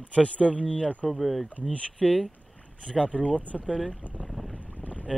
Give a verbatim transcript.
cestovní jakoby knížky, říká průvodce tedy.